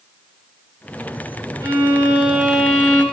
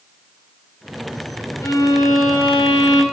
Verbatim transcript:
(no speech)